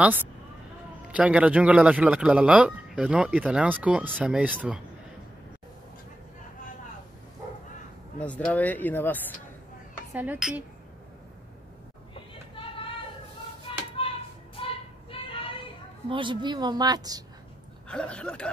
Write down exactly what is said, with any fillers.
Ciągle raggiungo la la jedno italiańskie семейство. Na zdrowie i na was. Saluti. Może би има матч.